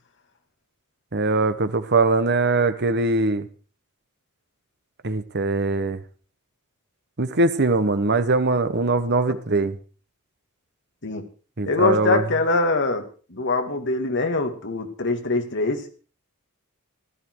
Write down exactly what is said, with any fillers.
É, o que eu tô falando é aquele. Eita, é. Me esqueci, meu mano, mas é uma um nove nove três. Sim. Eu Então gosto eu acho. daquela do álbum dele, né? O, o trezentos e trinta e três.